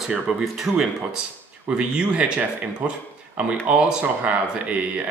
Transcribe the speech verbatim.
here, but we have two inputs. We have a U H F input, and we also have a